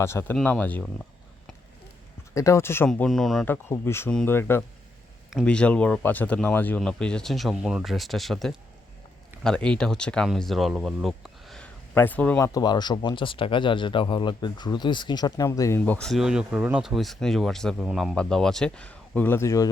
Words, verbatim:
পাঁচ হাতের নামাজি ওড়না। এটা হচ্ছে সম্পূর্ণ ওড়নাটা খুবই সুন্দর একটা বিশাল বড় পাঁচ হাতের নামাজি ওড়না পেয়ে যাচ্ছেন সম্পূর্ণ ড্রেসটার সাথে। আর এইটা হচ্ছে কামিজের অল ওভার লুক। প্রাইস পড়বে মাত্র বারোশো পঞ্চাশ টাকা। যার যেটা ভালো লাগবে দ্রুত স্ক্রিনশট নিয়ে আমাদের ইনবক্সে যোগাযোগ করবেন অথবা স্ক্রিনে যে হোয়াটসঅ্যাপ এবং নাম্বার দেওয়া আছে ওইগুলোতে যোগাযোগ